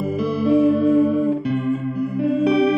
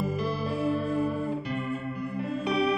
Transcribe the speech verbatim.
(no speech)